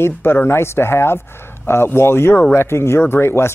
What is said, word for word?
but are nice to have uh, while you're erecting your Great Western